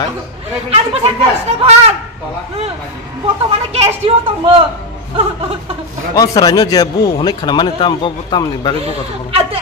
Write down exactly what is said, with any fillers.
আজ বছর কষ্ট ভাগ বর্তমানে ক্যাশ দিও তো ম ও সরাইনো যে বু হনে খানা মানে তাম বব তাম ni bagi bu ka to